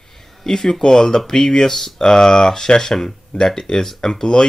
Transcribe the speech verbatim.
If you call the previous uh, session, that is employee